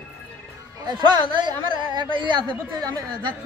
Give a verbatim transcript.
শোন আমার একটা ইয়ে আছে বুঝছিস আমি